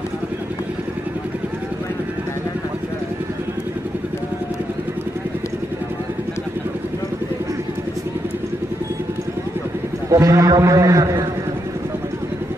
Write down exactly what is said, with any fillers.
Pemain-pemain